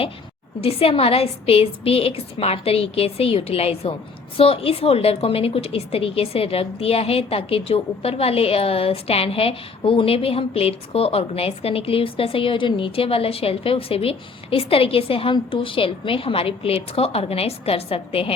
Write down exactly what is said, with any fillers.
जिससे हमारा स्पेस भी एक स्मार्ट तरीके से यूटिलाइज हो। सो so, इस होल्डर को मैंने कुछ इस तरीके से रख दिया है ताकि जो ऊपर वाले स्टैंड है वो उन्हें भी हम प्लेट्स को ऑर्गेनाइज करने के लिए यूज़ कर सकें, और जो नीचे वाला शेल्फ है उसे भी इस तरीके से हम टू शेल्फ में हमारी प्लेट्स को ऑर्गेनाइज कर सकते हैं।